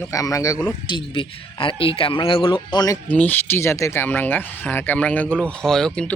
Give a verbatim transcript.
কামরাঙ্গাগুলো টিকবে। আর এই কামরাঙ্গাগুলো অনেক মিষ্টি জাতের কামরাঙ্গা, আর কামরাঙ্গাগুলো হয়ও কিন্তু